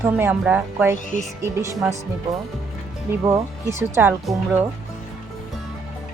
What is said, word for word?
প্রথমে আমরা কয়েক পিস ইলিশ মাছ নিব, নিব কিছু চাল কুমড়ো,